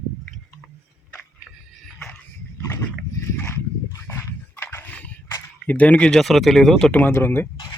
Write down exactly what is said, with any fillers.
దేనికి చేస్తారో తెలీదు, తొట్టి మాదిరి ఉంది.